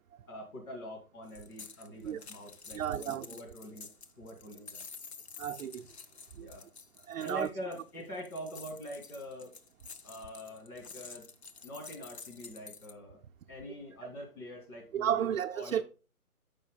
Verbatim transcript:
uh, put a lock on every Yeah, everyone's mouth, like yeah, yeah. over trolling, over trolling them. Agree. Yeah. And And like uh, also, if I talk about like uh, uh, like uh, not in R C B, like uh, any other players like yeah, who we will is all appreciate